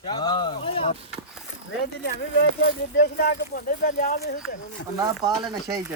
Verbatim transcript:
ਵੇਚ ਲਿਆਵੇਂ ਵੇਚ ਦੇਸ਼ ਲਾ ਕੇ ਭੁੰਦੇ ਪੈ ਲਿਆ ਵੇ ਨਾ ਪਾ ਲੈਣਾ ਸਹੀ